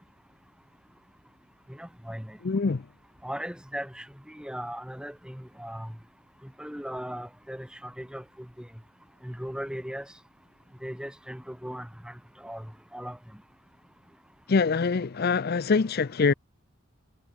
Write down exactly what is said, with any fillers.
you know wildlife. Mm. Or else there should be uh, another thing. Uh, people, uh, there is shortage of food. They in rural areas, they just tend to go and hunt all all of them. Yeah, I, uh, as I check here,